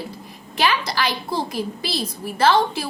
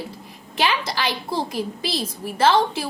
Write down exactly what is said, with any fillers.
Can't I cook in peace without you?